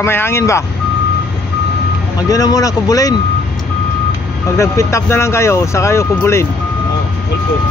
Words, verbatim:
May hangin ba? Huwag nyo na muna kubulin. Pag nag-pit up na lang kayo, sa kayo kubulin. Oh,